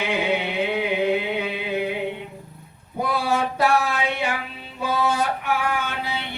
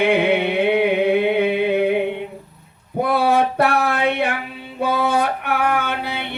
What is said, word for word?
போத்தாயங்கோர் ஆணைய